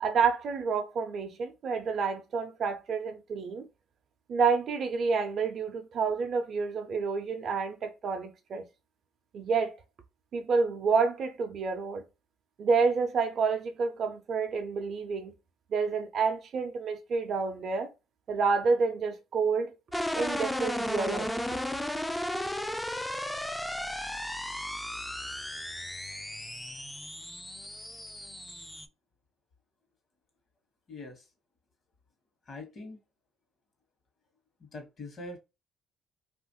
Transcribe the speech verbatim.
a natural rock formation where the limestone fractures in clean ninety degree angle due to thousands of years of erosion and tectonic stress. Yet, people want it to be a road. There's a psychological comfort in believing there's an ancient mystery down there rather than just cold, indifferent geology. Yes, I think the desire